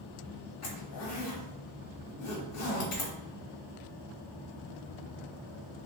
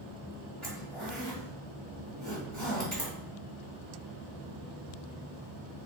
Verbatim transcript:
(no speech)